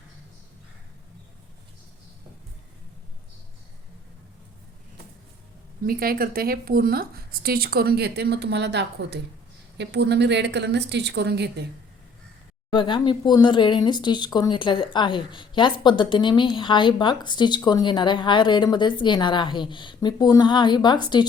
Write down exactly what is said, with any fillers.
मी काय करते, हे पूर्ण स्टिच करून घेते, मग तुम्हाला दाखवते. हे पूर्ण मी रेड कलरने स्टिच करून घेते. बघा मी पूर्ण रेडने स्टिच करून घेतला आहे. ह्याच पद्धतीने मी हाही भाग स्टिच करून घेणार आहे. हा रेडमध्येच घेणार आहे मी. पूर्ण हाही भाग स्टिच